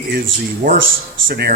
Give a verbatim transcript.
is the worst scenario.